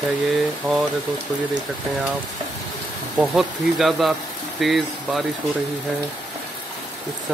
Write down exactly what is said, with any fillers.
ये। और दोस्तों ये देख सकते हैं आप, बहुत ही ज़्यादा तेज़ बारिश हो रही है इस